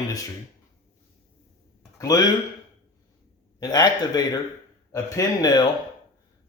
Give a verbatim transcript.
industry. Glue, an activator, a pin nail,